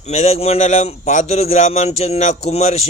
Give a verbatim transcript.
మెదక్ మండలం పాతూరు గ్రామానికి చెందిన కుమ్మరి